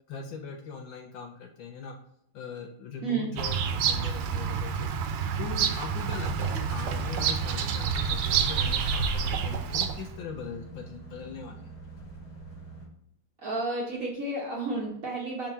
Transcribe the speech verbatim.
घर से बैठ के ऑनलाइन काम करते हैं, है ना? अ, रिमोट हुँ। जॉब बंदे रहते हैं मतलब कि तो आपको क्या लगता है कि आने वाले समय में आपके बदलाव जो होंगे काम करने के तरीके, वो किस तरह बदल बदल बदलने वाले हैं? अ, जी देखिए अ, हम पहली बात